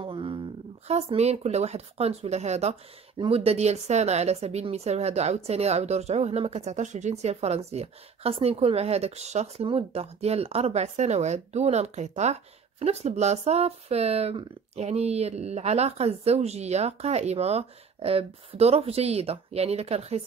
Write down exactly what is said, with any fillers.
خاصمين كل واحد في قنت ولا هذا المده ديال سنه على سبيل المثال، وهذا عاوتاني عاودوا رجعوه هنا ما كتعطاش الجنسيه الفرنسيه. خاصني نكون مع هذاك الشخص لمده ديال اربع سنوات دون انقطاع في نفس البلاصه، في يعني العلاقه الزوجيه قائمه في ظروف جيده. يعني الا كان